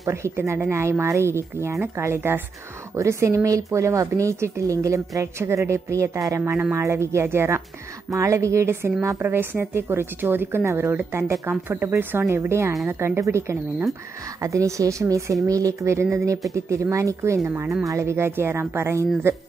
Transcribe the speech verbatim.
Super hit നടനായി മാറിയിരിക്കുകയാണ് കാളിദാസ്. ഒരു സിനിമയിൽ പോലും അഭിനയിച്ചിട്ടില്ലെങ്കിലും പ്രേക്ഷകരുടെ പ്രിയ താരമാണ് മാളവിക ജയറാം. മാളവികയുടെ സിനിമാ പ്രവേശനത്തെക്കുറിച്ച് ചോദിക്കുന്നവരോട് തൻ്റെ കംഫർട്ടബിൾ സോൺ എവിടെയാണെന്ന് കണ്ടുപിടിക്കണമെന്നും അതിനുശേഷം ഈ സിനിമയിലേക്ക് വരുന്നതിനെപ്പറ്റി തീരുമാനിക്കൂ എന്നുമാണ് മാളവിക ജയറാം പറയുന്നത്.